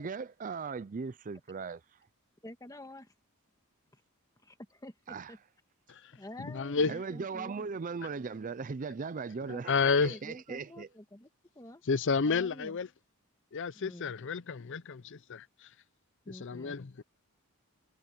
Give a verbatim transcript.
Get uh Jesus Christ. Eh kadawa. Ai jo amu de man mana jam da ja ja ba jo da. Sister Mel, I will. Yeah, sister, welcome, welcome, sister. Sister Mel.